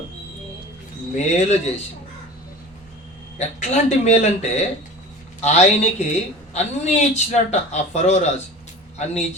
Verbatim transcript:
మేలు చేసింది. ఎట్లాంటి మేలు అంటే ఆయనకి అన్నీ ఇచ్చినట్ట. ఆ ఫరో రాజు అన్నీ